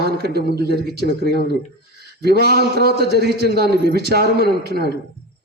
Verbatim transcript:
దానికంటే ముందు జరిగించిన క్రియలు, వివాహం తర్వాత జరిగించిన దాన్ని వ్యభిచారం అని అంటున్నాడు.